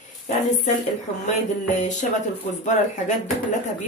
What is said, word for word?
يعني السلق، الحميد، الشبت، الكزبره، الحاجات دي كلها